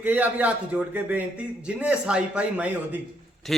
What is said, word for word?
ਇਹ ਆ ਵੀ ਹੱਥ ਜੋੜ ਕੇ ਬੇਨਤੀ ਜਿੰਨੇ ਸਾਈ ਪਾਈ ਮੈਂ ਉਹਦੀ